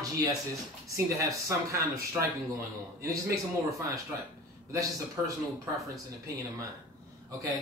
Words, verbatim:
G S's seem to have some kind of striping going on. And it just makes a more refined stripe. But that's just a personal preference and opinion of mine. Okay?